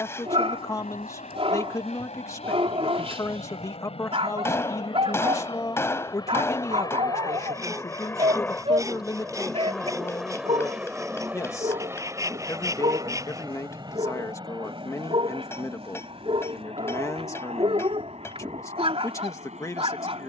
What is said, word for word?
efforts of the Commons, they could not expect the concurrence of the upper house either to this law or to any other which they should introduce for the further limitation of royal authority. Yes, every day and every night desires grow up many and formidable, and their demands are many. Charles, which has the greatest experience